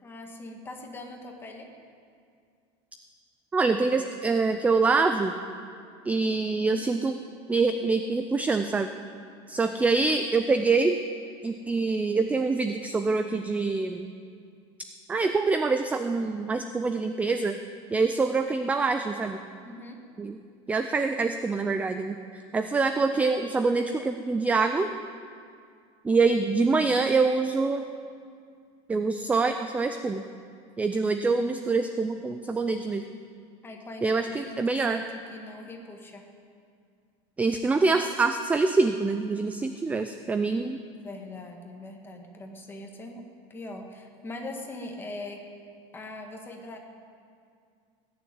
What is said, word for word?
Ah, sim. Tá se dando na tua pele? Olha, tem vezes, eh, que eu lavo e eu sinto me meio que repuxando, sabe. Só que aí eu peguei e e eu tenho um vidro que sobrou aqui de ah, eu comprei uma vez um sa um uma espuma de limpeza, e aí sobrou aquela embalagem, sabe. Uhum. E e ela que faz a espuma, na verdade, né. Aí eu fui lá, coloquei o sabonete, coloquei um pouquinho de água, e aí de manhã eu uso eu uso só só a espuma. E aí de noite eu misturo a espuma com o sabonete mesmo. Aí com a Eu acho que espuma é tu melhor. sente que não repuxa. Isso, que não tem áci ácido salicílico, né, imagina se tivesse, pra mim Verdade, verdade. Pra você ia ser pior. Mas assim, eh, ah, você hidra